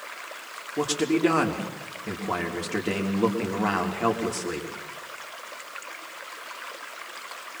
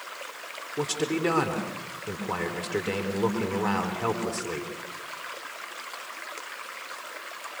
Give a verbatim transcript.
What's to be done? Inquired Mister Damon, looking around helplessly.